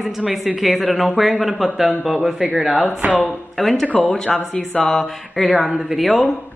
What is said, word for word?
into my suitcase. I don't know where I'm going to put them, but we'll figure it out. So I went to Coach, obviously you saw earlier on in the video.